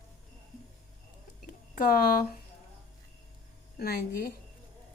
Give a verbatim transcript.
एक नाही जी